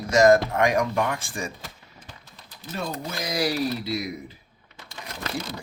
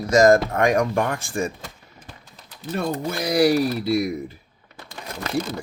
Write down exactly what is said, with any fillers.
that I unboxed it. No way, dude. I'm keeping the